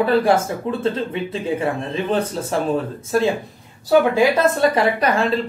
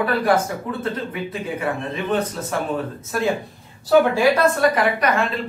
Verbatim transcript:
Total காஸ்ட்டை கொடுத்துட்டு with கேட்குறாங்க, ரிவர்ஸில் சம் வருது. சரியா? ஸோ அப்போ டேட்டாஸில் கரெக்டாக ஹேண்டில்